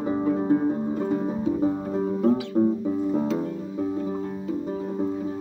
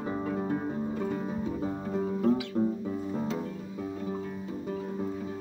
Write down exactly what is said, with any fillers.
(no speech)